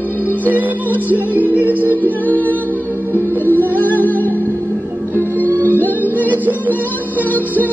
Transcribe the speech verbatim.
寂寞却一直变回来，等你出了小城。